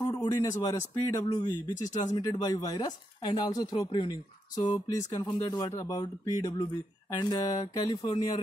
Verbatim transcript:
food woodiness virus P W V, which is transmitted by virus and also through pruning. So please confirm that what about P W V. And uh, California